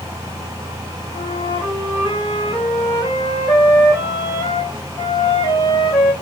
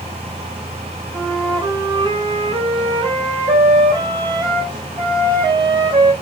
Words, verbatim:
(no speech)